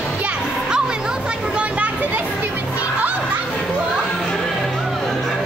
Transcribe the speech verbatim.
Yes. Oh, it looks like we're going back to this stupid scene. Oh, that's cool.